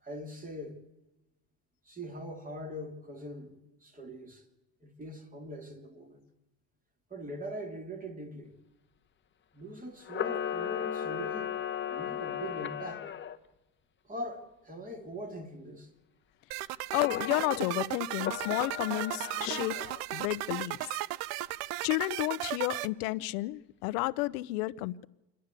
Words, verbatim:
I'll say, see how hard your cousin studies. It feels harmless in the moment. But later I regret it deeply. Do such small comments really leave a big impact? Or am I overthinking this? Oh, you're not overthinking. Small comments shape big beliefs. Children don't hear intention, rather, they hear comp-